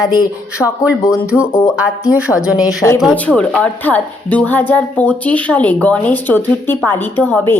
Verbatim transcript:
তাদের সকল বন্ধু ও আত্মীয় স্বজনের সাথে। এবছর অর্থাৎ দু হাজার পঁচিশ সালে গণেশ চতুর্থী পালিত হবে